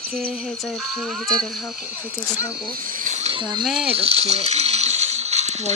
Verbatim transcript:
이렇게 해제, 해제를 하고, 해제를 하고, 그 다음에 이렇게